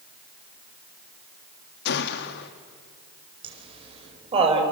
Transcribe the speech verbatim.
Hi.